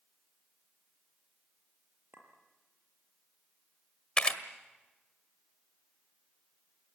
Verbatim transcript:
(no speech)